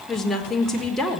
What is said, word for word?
There's nothing to be done.